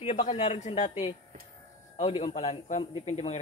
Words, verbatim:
tiga bakal narin sa dati. Oh, di on pala. Depende mga